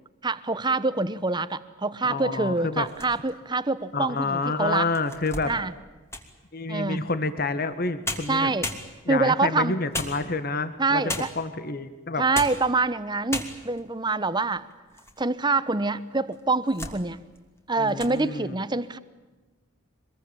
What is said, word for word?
ฆ่าเขาฆ่าเพื่อคนที่เขารักอ่ะเขาฆ่าอ๋อเพื่อเธอคือแบฆ่าบฆ่าเพื่อฆ่าเพื่อปกอ๋อป้องผู้หญิงที่เขารักคือแบบอ่ามีเอมีมีคนในใจแล้วเอ้ยคนนี้ใช่แบบอคือย่าเวให้ลาใครเขาทมายุ่งอย่าทำร้ายเธอนะำใช่เราจะปกป้องเธอเองก็แบบใช่ประมาณอย่างนั้นเป็นประมาณแบบว่า ฉันฆ่าคนเนี้ย เพื่อปกป้องผู้หญิงคนเนี้ยเออือฉันไม่ได้ผิดนะ ฉันฆ่า